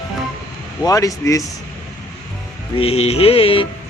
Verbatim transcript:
What is this? We hit.